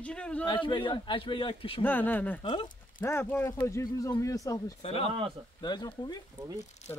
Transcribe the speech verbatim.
اکبر یک کشم نه نه نه نه پای خود جیب روزم میره صافش سلام دایجان خوبی خوبی